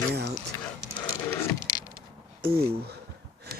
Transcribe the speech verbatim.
out. Ooh.